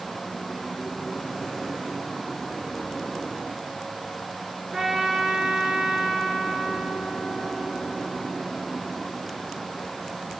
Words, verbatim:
(no speech)